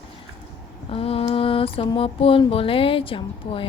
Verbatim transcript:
Uh, semua pun boleh campur.